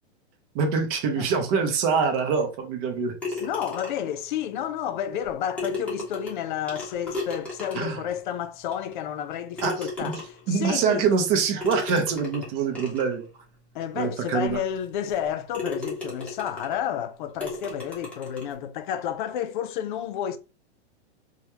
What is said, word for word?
Ma perché viviamo nel Sahara, no? Fammi capire. No, va bene, sì, no, no, è vero, ma perché ho visto lì nella se- spe- pseudo foresta amazzonica non avrei Ah, difficoltà. ma se anche Senti, lo stessi qua, cazzo, per l'ultimo dei problemi. eh, beh, Aspetta, se vai calma. nel deserto, per esempio nel Sahara, potresti avere dei problemi ad attaccarlo, a parte che forse non vuoi